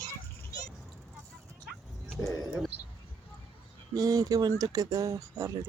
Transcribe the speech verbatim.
Qué bonito quedó arreglado.